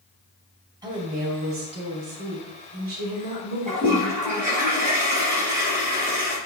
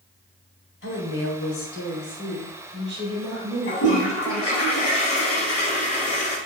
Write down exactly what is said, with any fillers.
Abigail was still asleep, and she did not move from her posture.